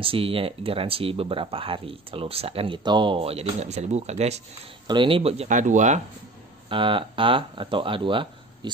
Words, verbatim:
garansinya garansi beberapa hari kalau rusak kan gitu, jadi nggak bisa dibuka guys. Kalau ini buat A dua uh, A atau A dua